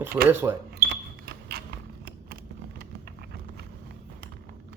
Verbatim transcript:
This way, this way.